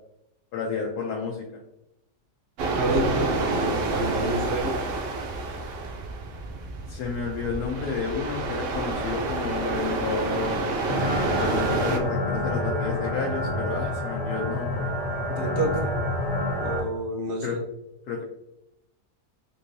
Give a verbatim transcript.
por así por la música. Se me olvidó el nombre de uno que era conocido como los raperos de las batallas de gallos, pero ah, se me olvidó el nombre. ¿De Toque? O no sé. Creo, creo que